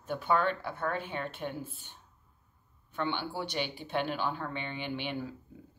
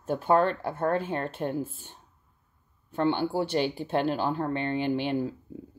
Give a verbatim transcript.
The part of her inheritance from Uncle Jake depended on her marrying me and